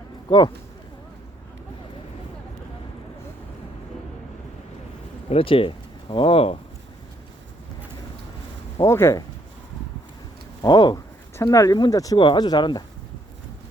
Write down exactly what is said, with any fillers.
고! 그렇지. 어. 오케이. 어우, 첫날 입문자 치고 아주 잘한다.